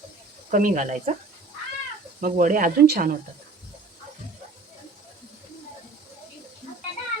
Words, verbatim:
कमी घालायचा, मग वडे अजून छान होतात.